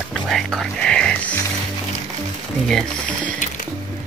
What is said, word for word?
Click on this. Yes.